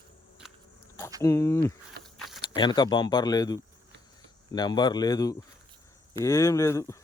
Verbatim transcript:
వెనక బంపర్ లేదు, నెంబర్ లేదు, ఏం లేదు.